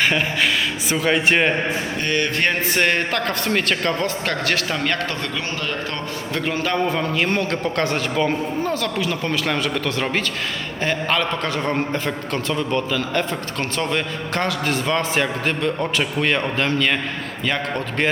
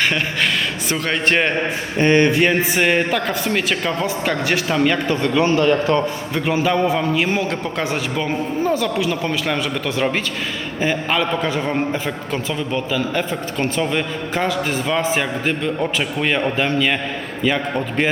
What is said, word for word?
Słuchajcie, więc taka w sumie ciekawostka gdzieś tam, jak to wygląda, jak to wyglądało, wam nie mogę pokazać, bo no za późno pomyślałem, żeby to zrobić, ale pokażę wam efekt końcowy, bo ten efekt końcowy każdy z was jak gdyby oczekuje ode mnie, jak odbiera